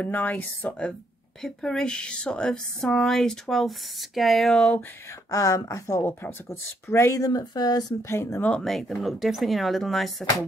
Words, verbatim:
a nice sort of pipperish sort of size, twelfth scale. um I thought, well, perhaps I could spray them at first and paint them up, make them look different, you know, a little nice sort of